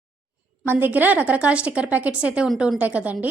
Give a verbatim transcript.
మన దగ్గర రకరకాల స్టిక్కర్ ప్యాకెట్స్ అయితే ఉంటూ ఉంటాయి కదండి.